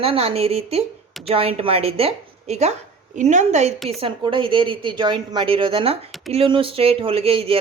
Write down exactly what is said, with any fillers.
ನಾನು ಈ ರೀತಿ ಜಾಯಿಂಟ್ ಮಾಡಿದ್ದೆ. ಈಗ ಇನ್ನೊಂದು ಐದು ಪೀಸನ್ನು ಕೂಡ ಇದೇ ರೀತಿ ಜಾಯಿಂಟ್ ಮಾಡಿರೋದನ್ನು ಇಲ್ಲೂ ಸ್ಟ್ರೇಟ್ ಹೊಲಿಗೆ ಇದೆಯಲ್ಲ